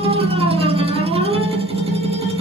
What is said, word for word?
(no speech)